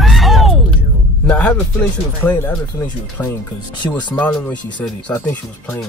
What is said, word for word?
Oh! Now, I have a feeling she was playing. I have a feeling she was playing because she was smiling when she said it. So I think she was playing.